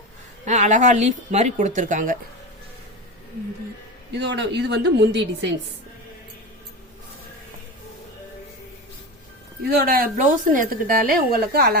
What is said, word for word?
அழகா லீஃப் மாதிரி கொடுத்துருக்காங்க. இதோட இது வந்து முந்தி டிசைன்ஸ். இதோட பிளவுஸ் எடுத்துக்கிட்டாலே உங்களுக்கு அழகா